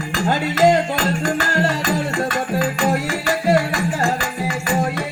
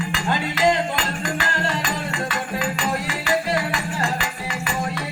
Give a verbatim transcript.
அடியே கொலுசு மேல கொலுசு போட்டு கோயிலுக்கு வந்த